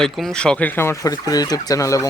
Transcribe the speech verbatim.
আসসালামু আলাইকুম, শখের খামার ফরিদপুর ইউটিউব চ্যানেল এবং